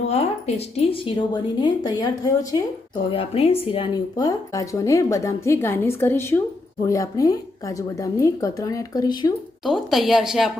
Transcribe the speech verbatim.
આ ટેસ્ટી શીરો બનીને તૈયાર થયો છે। તો હવે આપણે શીરાની ઉપર કાજુ અને બદામથી ગાર્નિશ કરીશું। થોડી આપણે કાજુ બદામની કતરણ એડ કરીશું। તો તૈયાર છે આપણો